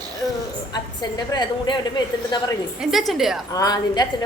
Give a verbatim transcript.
അച്ഛന്റെ പ്രേതം കൂടി അവന്റെ മേത്തുണ്ടെന്നാ പറയുന്നത്. എന്റെ അച്ഛന്റെ? ആ, നിന്റെ അച്ഛന്റെ